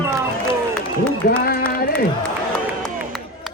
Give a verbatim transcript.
Ugaling!